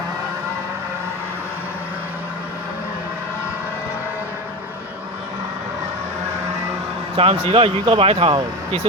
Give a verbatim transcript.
暫時都係宇哥擺頭，結束。